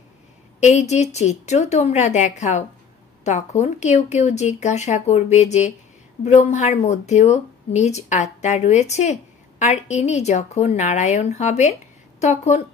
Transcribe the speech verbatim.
এই যে চিত্র তোমরা দেখাও, তখন কেউ কেউ জিজ্ঞাসা করবে যে ব্রহ্মার মধ্যেও নিজ আত্মা রয়েছে, আর ইনি যখন নারায়ণ হবেন তখন